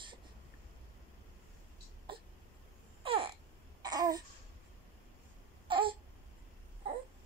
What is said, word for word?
(no speech)